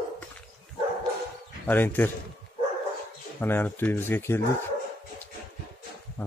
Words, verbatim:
Orientir. Mana yana to'yimizga keldik.